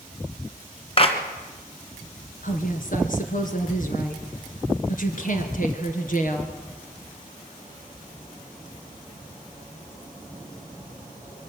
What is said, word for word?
Oh yes, I suppose that is right. But you can't take her to jail.